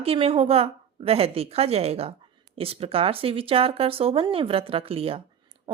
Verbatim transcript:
भाग्य में होगा वह देखा जाएगा। इस प्रकार से विचार कर शोभन ने व्रत रख लिया